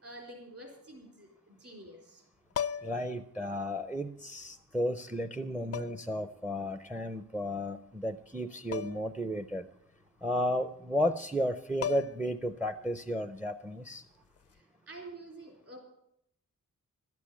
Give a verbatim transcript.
A linguistic g- genius. Right, uh, it's those little moments of uh, triumph uh, that keeps you motivated. Uh, what's your favorite way to practice your Japanese? I'm using a